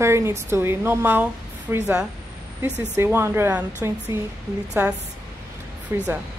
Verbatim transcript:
comparing it to a normal freezer, this is a one hundred twenty liters freezer.